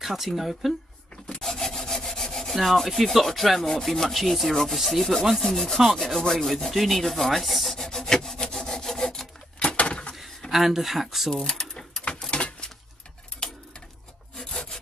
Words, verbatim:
cutting open. Now if you've got a Dremel it'd be much easier obviously, but one thing you can't get away with, you do need a vise and a hacksaw.